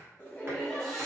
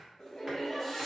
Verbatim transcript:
(no speech)